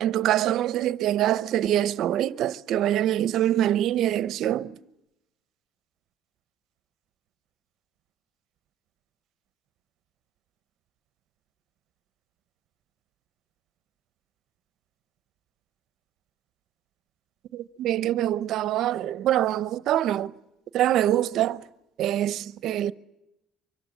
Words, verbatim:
En tu caso, no sé si tengas series favoritas que vayan en esa misma línea de acción. Bien que me gustaba, bueno, bueno, me gustaba no, otra que me gusta es el